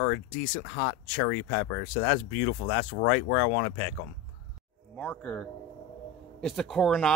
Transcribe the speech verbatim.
are a decent hot cherry pepper. So that's beautiful. That's right where I want to pick them. Marker. It's the Coronado.